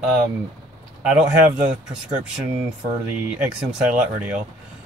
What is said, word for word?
Um, I don't have the prescription for the X M satellite radio.